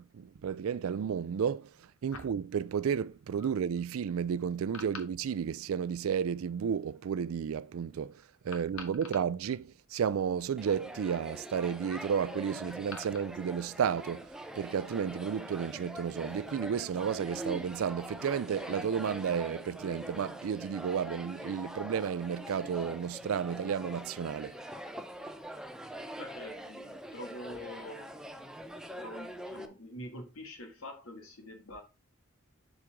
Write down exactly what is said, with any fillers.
praticamente al mondo in cui per poter produrre dei film e dei contenuti audiovisivi che siano di serie T V oppure di appunto eh, lungometraggi, siamo soggetti a stare dietro a quelli che sono i finanziamenti dello Stato, perché altrimenti i produttori non ci mettono soldi. E quindi questa è una cosa che stavo pensando. Effettivamente la tua domanda è pertinente, ma io ti dico, guarda, il, il problema è il mercato nostrano, italiano, nazionale. Mi colpisce il fatto che si debba